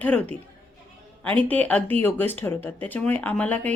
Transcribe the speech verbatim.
ठरवतील आणि ते अगदी योग्यच ठरवतात. त्याच्यामुळे आम्हाला काही